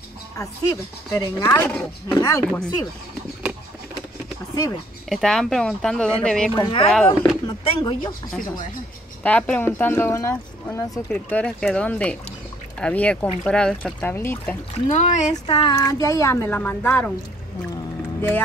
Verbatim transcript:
Así, ¿ve? Pero en algo, en algo, uh-huh. así, ¿ve? Así, ¿ve? Estaban preguntando pero dónde había comprado. Algo, no tengo yo, así lo voy a dejar. Estaba preguntando a unas, unos suscriptores que dónde había comprado esta tablita. No, esta de allá me la mandaron. Uh. De allá